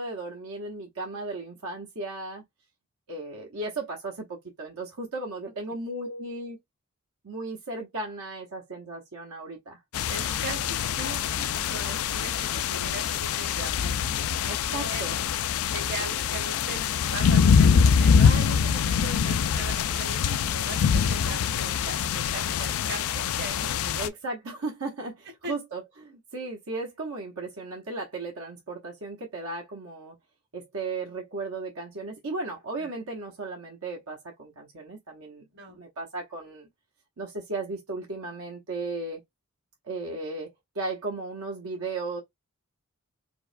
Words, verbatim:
de dormir en mi cama de la infancia, eh, y eso pasó hace poquito. Entonces, justo como que tengo muy, muy cercana esa sensación ahorita. Exacto. Exacto, justo. Sí, sí, es como impresionante la teletransportación que te da como este recuerdo de canciones. Y bueno, obviamente no solamente pasa con canciones, también no. me pasa con, no sé si has visto últimamente eh, que hay como unos videos